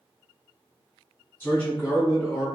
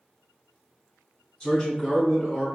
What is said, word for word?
Sergeant Garwood, our